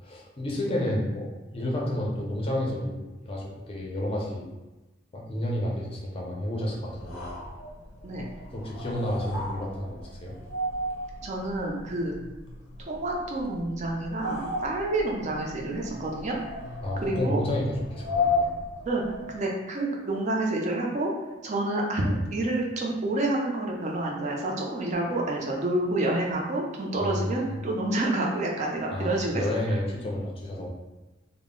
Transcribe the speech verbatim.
우리 스웨덴은 뭐 일 같은 건 또 농장에서도 일하시고 되게 여러 가지 막 이 년이나 되셨으니까 많이 해보셨을 것 같은데. 네. 혹시 기억나시는 일 같은 거 있으세요? 저는 그 토마토 농장이랑 딸기 농장에서 일을 했었거든요. 아, 그리고 농장에 계셨나요? 응. 근데 그 농장에서 일을 하고 저는 아, 일을 좀 오래 하는 거를 별로 안 좋아해서 조금 일하고 알죠. 놀고 여행하고 돈 떨어지면 또 농장 가고 약간 이런, 아, 이런 식으로 했어요. 여행에 초점을 맞추셔서.